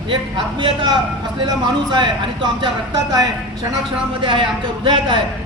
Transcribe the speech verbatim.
एक आत्मीयता असलेला माणूस आहे आणि तो आमच्या रक्तात आहे, क्षणाक्षणामध्ये आहे, आमच्या हृदयात आहे.